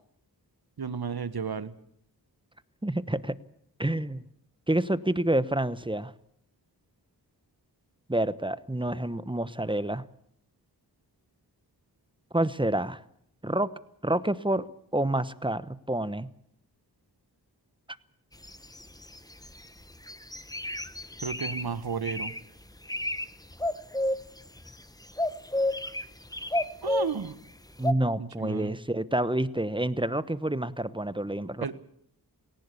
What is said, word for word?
Yo no me dejé llevar. ¿Qué queso típico de Francia? Berta, no es el mo- mozzarella. ¿Cuál será? Rock, Roquefort o mascarpone. Creo que es más orero. ¡Ah! No Pucha puede madre. ser. Está, viste, entre Roquefort y mascarpone, pero le di en Ro- El,